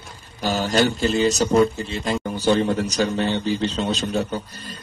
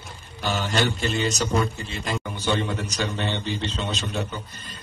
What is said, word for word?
Help के लिए, support के लिए। Thank you. Sorry Madan sir, मैं बीच बीच में समझाता हूँ।